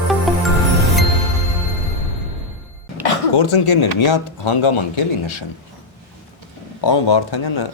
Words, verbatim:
Գործընկերներ, մի հատ հանգամանք էլի նշեմ։ Պարոն Վարդանյանը